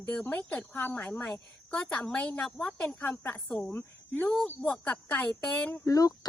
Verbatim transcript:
เดิมไม่เกิดความหมายใหม่ก็จะไม่นับว่าเป็นคำผสมลูกบวกกับไก่เป็นลูก